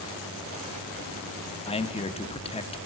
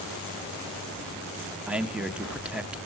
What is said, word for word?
I am here to protect